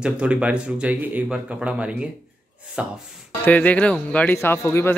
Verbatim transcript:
जब थोड़ी बारिश रुक जाएगी एक बार कपड़ा मारेंगे साफ। तो देख रहे हो गाड़ी साफ होगी बस